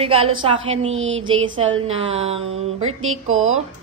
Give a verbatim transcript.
Regalo sa akin ni Jaisal ng birthday ko.